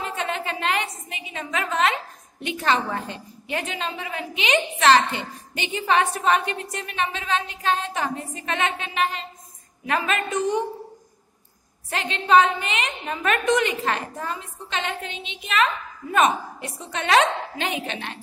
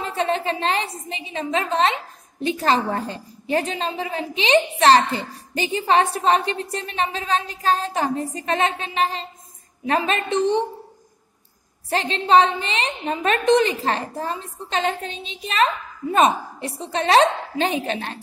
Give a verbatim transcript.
Colour करना है जिसमें कि नंबर वन लिखा हुआ है, यह जो नंबर वन के साथ है। देखिए फर्स्ट ऑफ ऑल के पिक्चर में नंबर वन लिखा है तो हमें इसे कलर करना है। नंबर टू सेकेंड बॉल में नंबर टू लिखा है तो हम इसको कलर करेंगे क्या? नो, इसको कलर नहीं करना है।